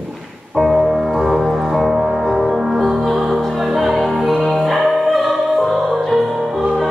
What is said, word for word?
(no speech)